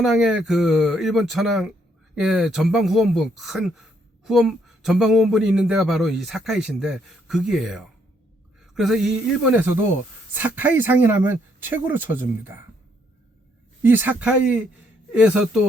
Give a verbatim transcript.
천황의 그 일본 천황의 전방 후원분, 큰 후원 전방 후원분이 있는 데가 바로 이 사카이시인데 거기에요. 그래서 이 일본에서도 사카이 상인하면 최고로 쳐줍니다. 이 사카이에서 또